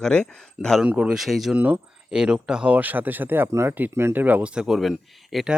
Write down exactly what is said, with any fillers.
আকারে ধারণ করবে, সেই জন্য এই রোগটা হওয়ার সাথে সাথে আপনারা ট্রিটমেন্টের ব্যবস্থা করবেন। এটা